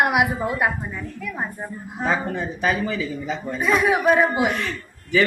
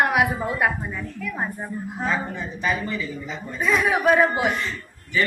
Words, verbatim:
माझा भाऊ दाखवणार आहे. हे माझा भाऊ दाखवणार आहे. ताली मध्ये मी दाखवायला. बरं बोल.